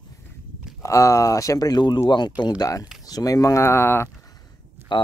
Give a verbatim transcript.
uh, syempre luluwang tong daan. So may mga